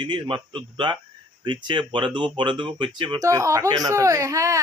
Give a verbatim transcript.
জিনিস মাত্র দুটা দিচ্ছে, পরে দেবো পরে দেবো করছে, থাকে না থাকে।